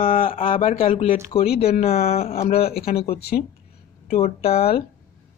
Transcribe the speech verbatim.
আবার ক্যালকুলেট করি, দেন আমরা এখানে করছি টোটাল